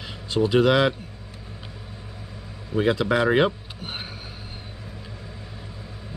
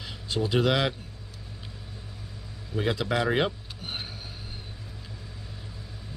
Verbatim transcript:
So we'll do that. We got the battery up.